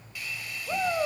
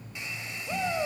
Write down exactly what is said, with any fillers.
(no speech)